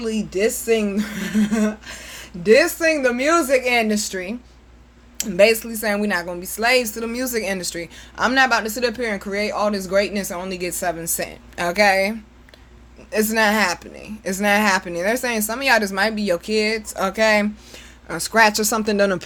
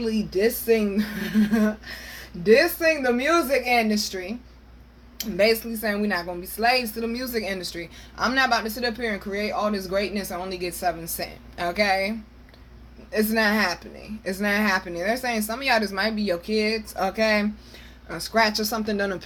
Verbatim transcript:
dissing, dissing the music industry. Basically saying we're not going to be slaves to the music industry. I'm not about to sit up here and create all this greatness and only get seven cents. Okay? It's not happening. It's not happening. They're saying some of y'all, this might be your kids. Okay? A scratch or something done